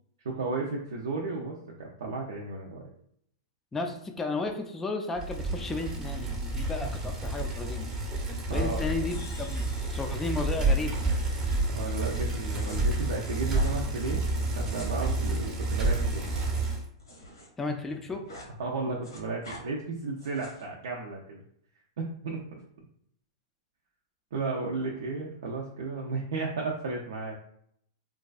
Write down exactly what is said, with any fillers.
شوكة وقفت في زوري وبص كانت طلعت عيني وانا صغير. نفس السكه، انا وقفت في زوري وساعات كانت بتخش بين اسناني، دي بقى كانت اكتر حاجه بتراضيني. بين اه اسناني دي كانت بتراضيني بطريقه غريبه. اه لا جت والدتي بقت تجيب لي سمك فيليه. كانت بقى بعرف كنت بلاقي فيه. سمك فيليب شو. اه والله كنت بلاقي فيه لقيت فيه سلسلة بتاع كاملة كده. لا بقول لك ايه، خلاص كده. هي قفلت معايا.